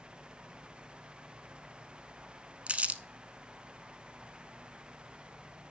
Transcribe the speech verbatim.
(no speech)